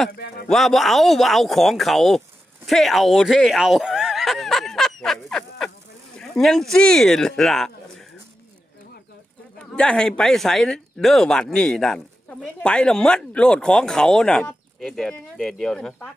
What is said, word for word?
ว่าบ่เอาบ่เอาของเขาเท่เอาเท่เอายังจี้ล่ะจะให้ไปใส่เด้อวัดนี่นั่นไปละมัดโลดของเขาน่ะเด็ดเด็ดเดียวนะ